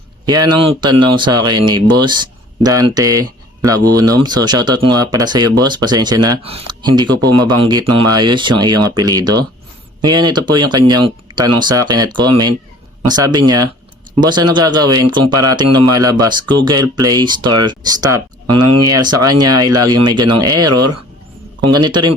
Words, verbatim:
Yan ang tanong sa akin ni Boss Dante Lagunum. So shoutout nga pala sa iyo, boss. Pasensya na, hindi ko po mabanggit ng maayos yung iyong apelido. Ngayon, ito po yung kanyang tanong sa akin at comment. Ang sabi niya, boss, ano gagawin kung parating lumalabas Google Play Store Stop? Ang nangyayari sa kanya ay laging may ganong error. Kung ganito rin